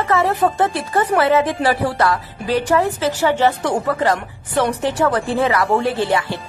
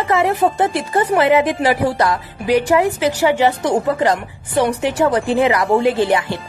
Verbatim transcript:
कार्य फक्त तितकंच मर्यादित न ठेवता बेचाळीस पेक्षा जास्त उपक्रम संस्थेच्या वतीने राबवले गेले आहेत.